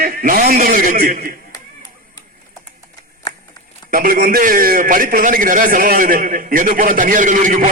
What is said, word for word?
நாம் தமிழர் கட்சி நம்மளுக்கு வந்து படிப்புல தான் நிறைய செலவாகுது. இங்க இருந்து போற தனியார் கல்லூரிக்கு